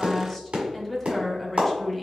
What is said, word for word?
and with her a rich booty.